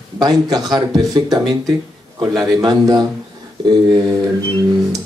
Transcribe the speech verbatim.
va a encajar perfectamente con la demanda eh,